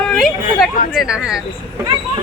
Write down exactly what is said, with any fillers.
খুব একটা দূরে না। হ্যাঁ